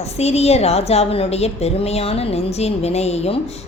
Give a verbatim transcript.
அசீரிய ராஜாவினுடைய பெருமையான நெஞ்சின் வினையையும்